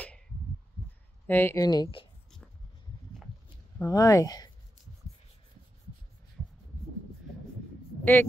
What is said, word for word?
Hey, uniek. Hoi. Ik